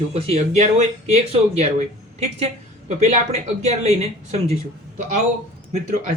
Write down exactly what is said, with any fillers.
જો પછી અગિયાર હોય કે એકસો અગિયાર હોય, ઠીક છે? તો પહેલાં આપણે અગિયાર લઈને સમજીશું. તો આવો મિત્રો,